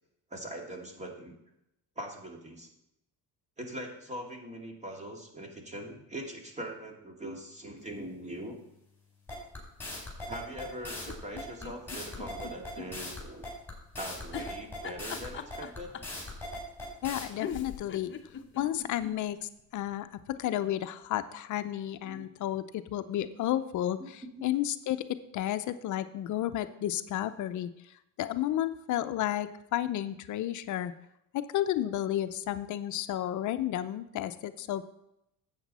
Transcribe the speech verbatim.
as items, but possibilities. It's like solving mini puzzles in a kitchen. Each experiment reveals something new. Have you ever surprised yourself with a combo that turned out really better than expected? Yeah, definitely. Once I mixed uh, avocado with hot honey and thought it would be awful, instead it tasted like gourmet discovery. The moment felt like finding treasure. I couldn't believe something so random tasted so